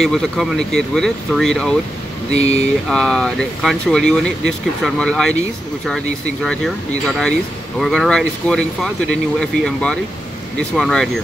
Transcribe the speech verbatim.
able to communicate with it to read out the, uh, the control unit description model I Ds, which are these things right here. These are the I Ds. And we're going to write this coding file to the new F E M body. This one right here.